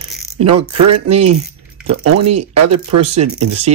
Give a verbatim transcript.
You know, currently, the only other person in the state